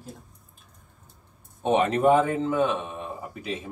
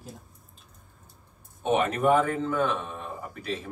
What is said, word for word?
කියලා. ඔව් අනිවාර්යෙන්ම අපිට එහෙම